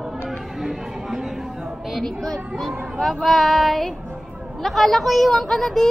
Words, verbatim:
Very good. Bye-bye. Nakala ko iwan ka na dito.